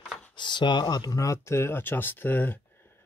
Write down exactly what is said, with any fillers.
s-a adunat această